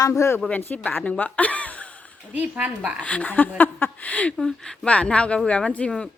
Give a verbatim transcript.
อำเภอบ่เป็นสิบบาทหนึ่งบ่ที่พันบาทหนึ่งพันเบิดบาทเท่ากับเผื่อมันจิ